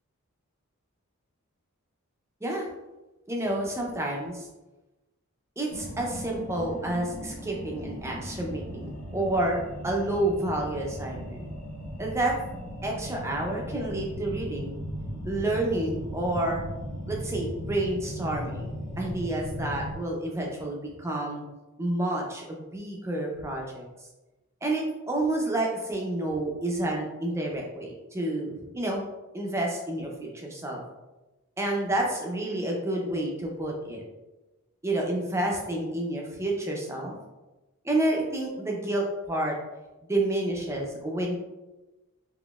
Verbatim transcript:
Yeah, you know, sometimes it's as simple as skipping an extra meeting or a low value assignment. That extra hour can lead to reading, learning, or let's say brainstorming ideas that will eventually become much bigger projects. And it almost like saying no is an indirect way to, you know, invest in your future self. And that's really a good way to put it, you know, investing in your future self. And I think the guilt part diminishes when